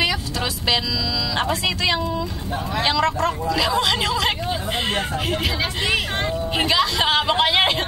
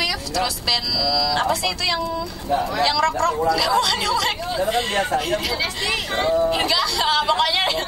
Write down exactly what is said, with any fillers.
terus band apa sih itu yang yang rock rock nggak bukan yang black. Enggak, pokoknya